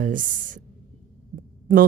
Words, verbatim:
was